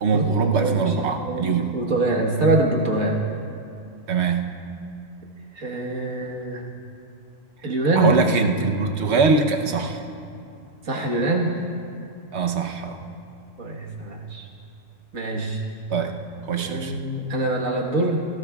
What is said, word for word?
أمم أوروبا ألفين وأربعة اليورو. البرتغال، استبعد البرتغال. تمام. آه، اليونان هقول ولا لك إيه؟ هنت البرتغال ك... صح. صح، اليونان. اه صح اه. كويس، عاش. ماشي. طيب خش يا باشا. آه، انا اللي على الدور.